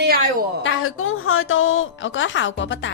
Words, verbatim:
A I 喎，但係佢公開都，我覺得效果不大。